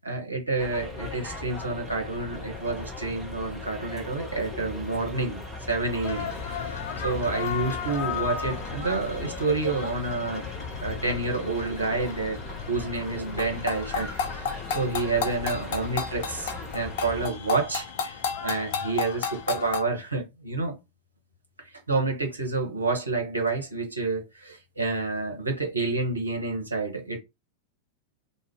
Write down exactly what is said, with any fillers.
Uh, it uh, it is streams on the cartoon. It was streamed on Cartoon Network at uh, morning seven a m. So I used to watch it. The story on a, a ten-year-old guy that whose name is Ben Tyson. So he has an uh, Omnitrix uh, called a watch, and he has a superpower. you know, the Omnitrix is a watch-like device which, uh, uh, with alien D N A inside. It